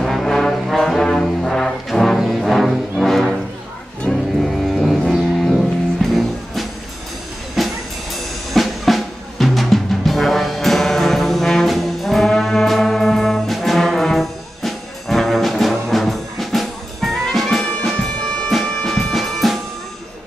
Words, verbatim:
(no speech)